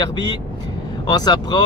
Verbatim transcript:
Derby, on s'approche.